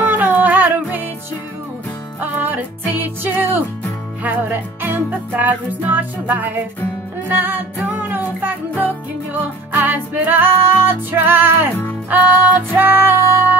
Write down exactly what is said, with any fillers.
don't know how to reach you or to teach you how to empathize with not your life. And I don't know if I can look in your eyes, but I'll try, I'll try.